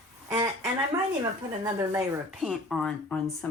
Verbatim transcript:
And, and I might even put another layer of paint on, on some